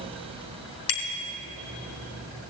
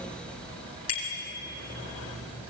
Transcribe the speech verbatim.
(no speech)